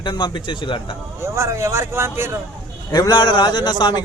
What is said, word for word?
Return పంపించేసిల్లంట. ఎవరు ఎవరికి పంపిర్రు? వేములవాడ రాజన్న స్వామి